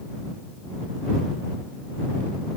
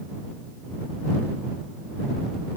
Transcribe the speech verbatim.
(no speech)